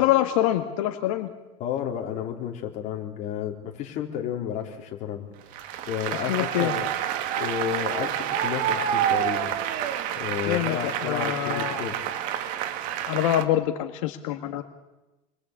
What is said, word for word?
انا بلعب شطرنج، تلعب شطرنج؟ اه انا بقى انا مدمن شطرنج. آه، مفيش يوم تقريبا ما بلعبش في الشطرنج. ولعبت كده ألف وستمية وخمسين تقريبا. آه، جامد. بلعب بلعب كتير انا كده. انا بلعب برضك على شاشة كمان.